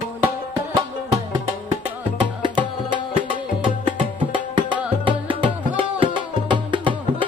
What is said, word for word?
(no speech)